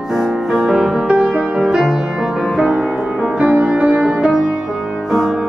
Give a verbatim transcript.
(no speech)